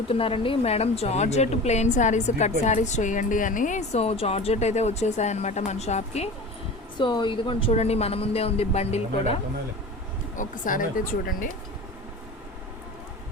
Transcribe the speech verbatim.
అడుగుతున్నారండి madam georgette plain saris cut saris చేయండి అని. సో జార్జెట్ అయితే వచ్చేసాయి అనమాట మన షాప్కి. సో ఇది కూడా చూడండి మన ముందే ఉంది బండిల్ కూడా, ఒకసారి అయితే చూడండి.